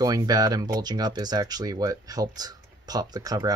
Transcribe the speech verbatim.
going bad and bulging up is actually what helped pop the cover out.